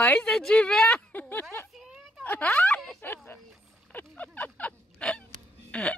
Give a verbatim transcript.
Aí se tiver...